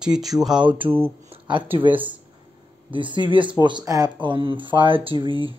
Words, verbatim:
teach you how to activate the C B S Sports app on Fire T V